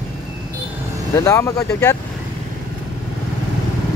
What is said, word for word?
Đến đó mới có chỗ chết.